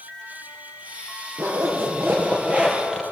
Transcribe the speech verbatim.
(no speech)